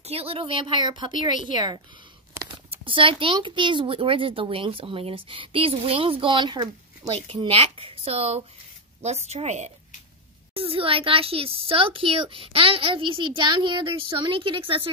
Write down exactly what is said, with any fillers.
cute little vampire puppy right here. So I think these, where did the wings, oh my goodness. These wings go on her, like, neck. So let's try it. This is who I got. She is so cute. And if you see down here, there's so many cute accessories.